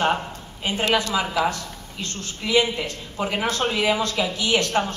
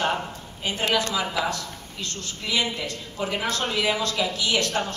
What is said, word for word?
entre las marcas y sus clientes, porque no nos olvidemos que aquí estamos